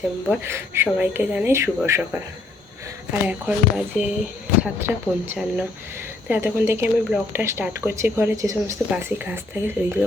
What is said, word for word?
December সবাইকে জানাই শুভ সকাল। আর এখন বাজে সাতটা পঞ্চান্ন। তো এতক্ষণ থেকে আমি ব্লগটা স্টার্ট করছি। ঘরে যে সমস্ত বাসি কাজ থাকে সেইগুলো